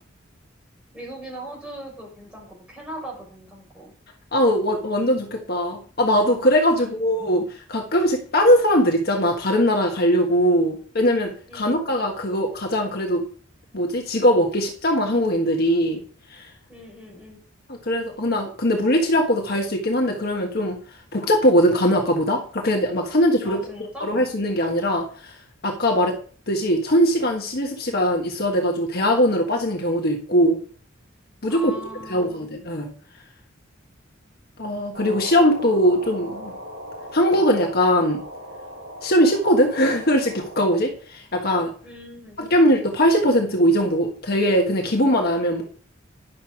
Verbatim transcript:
미국이나 호주도 괜찮고, 뭐 캐나다도 괜찮고. 아, 와- 완전 좋겠다. 아, 나도 그래가지고 가끔씩 다른 사람들 있잖아. 다른 나라 가려고. 왜냐면 응, 간호과가 그거 가장 그래도 뭐지? 직업 얻기 쉽잖아, 한국인들이. 응, 응, 응. 아, 그래서, 어, 나 근데 물리치료학과도 갈 수 있긴 한데 그러면 좀 복잡하거든, 간호학과보다? 그렇게 막 사 년제 아, 졸업하고 바로 할 진짜? 수 있는 게 아니라 아까 말했듯이 천 시간 실습 시간 있어야 돼가지고 대학원으로 빠지는 경우도 있고 무조건 대학원 아, 가야 돼. 응. 어, 그리고 시험도 좀, 한국은 약간 시험이 쉽거든? 솔직히 국가고시? 약간 음, 합격률도 팔십 퍼센트고 이 정도고 되게 그냥 기본만 하면